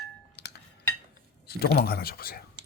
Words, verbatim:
조금만 갈아줘 보세요.